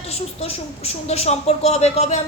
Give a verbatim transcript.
একটা সুস্থ সুন্দর সম্পর্ক হবে, কবে